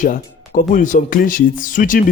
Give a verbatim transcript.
Coupled with some clean sheets, switching